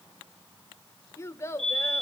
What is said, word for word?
You go, girl.